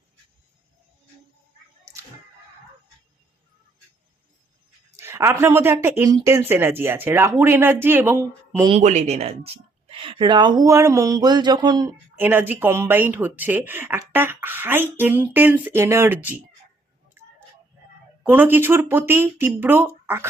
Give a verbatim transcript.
আপনার মধ্যে একটা ইন্টেন্স এনার্জি আছে, রাহুর এনার্জি এবং মঙ্গলের এনার্জি। রাহু আর মঙ্গল যখন এনার্জি কম্বাইন্ড হচ্ছে, একটা হাই ইন্টেন্স এনার্জি, কোনো কিছুর প্রতি তীব্র আকাঙ্ক্ষা